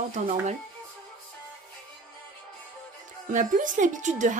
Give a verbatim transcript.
En temps normal. On a plus l'habitude de